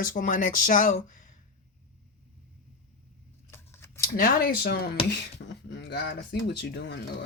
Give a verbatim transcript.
for my next show. Now they showing me. Oh God, I see what you're doing, Lord.